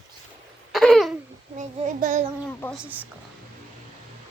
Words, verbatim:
Medyo iba lang yung boses ko.